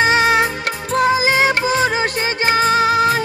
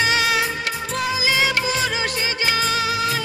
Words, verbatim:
বলে পুরুষ জন